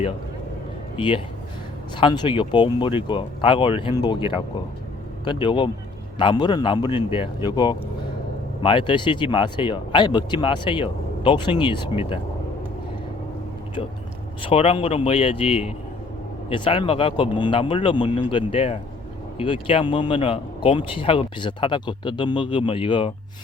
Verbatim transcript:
이게 산속이 보물이고 다가올 행복이라고. 근데 요거 나물은 나물인데 요거 많이 드시지 마세요. 아예 먹지 마세요. 독성이 있습니다. 소량으로 먹어야지. 삶아갖고 묵나물로 먹는 건데 이거 그냥 먹으면은 곰치하고 비슷하다고 뜯어 먹으면 이거